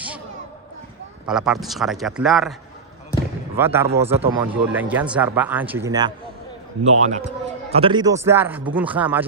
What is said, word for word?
Palapartich harakatlar va darvoza tomon yo'llangan zarba anchagina noaniq. Qadrli do'stlar, bugun ham